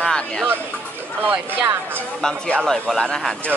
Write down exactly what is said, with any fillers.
อาหารเนี่ยอร่อยทุกอย่างค่ะบางทีอร่อยกว่าร้านอาหารที่